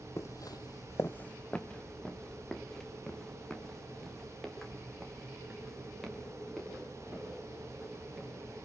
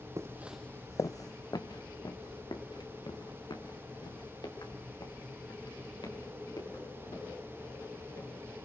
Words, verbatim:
(no speech)